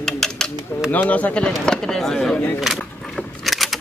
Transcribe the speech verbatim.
No, no, sáquele, sáquele.